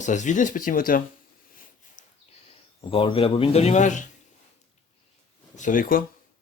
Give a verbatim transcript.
Ça se vidait ce petit moteur. On va enlever la bobine d'allumage. Vous savez quoi?